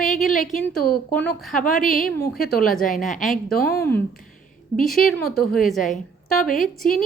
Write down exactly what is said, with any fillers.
হয়ে গেলে কিন্তু কোনো খাবারই মুখে তোলা যায় না, একদম বিষের মতো হয়ে যায়। তবে চিনি